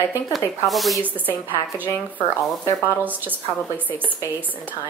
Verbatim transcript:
I think that they probably use the same packaging for all of their bottles, just probably save space and time.